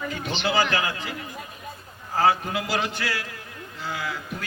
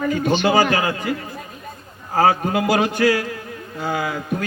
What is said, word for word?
ধন্যবাদ জানাচ্ছি। আর দু নম্বর হচ্ছে তুমি